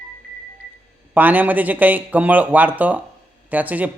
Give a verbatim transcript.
पाण्यामध्ये जे काही कमळ वाढतं त्याचे जे